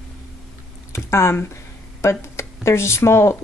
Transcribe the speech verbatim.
Um, but there's a small